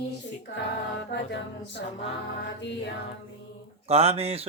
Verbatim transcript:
सिक्खापदं समादियामि। कामेषु